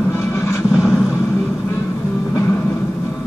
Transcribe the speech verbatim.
(no speech)